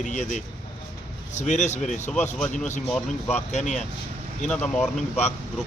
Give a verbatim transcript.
ਏਰੀਏ ਦੇ ਸਵੇਰੇ ਸਵੇਰੇ ਸਵੇਰ ਸਵੇਰ ਜਿਹਨੂੰ ਅਸੀਂ ਮਾਰਨਿੰਗ ਵਾਕ ਕਹਿੰਦੇ ਆ, ਇਹਨਾਂ ਦਾ ਮਾਰਨਿੰਗ ਵਾਕ ਗਰੁੱਪ